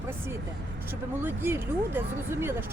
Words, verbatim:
просити, щоб молоді люди зрозуміли, що